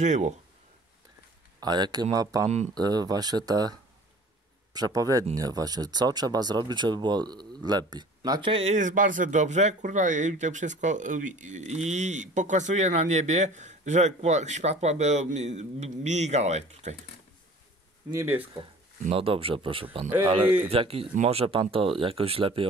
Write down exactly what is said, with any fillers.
żyło. A jakie ma pan y, właśnie te przepowiednie właśnie? Co trzeba zrobić, żeby było lepiej? Znaczy jest bardzo dobrze, kurwa, i to wszystko i, i pokazuje na niebie, że światła będą migałe tutaj. Niebiesko. No dobrze, proszę pana, ale w jaki, może pan to jakoś lepiej